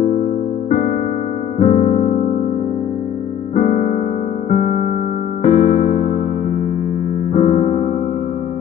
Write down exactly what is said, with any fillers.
(no speech)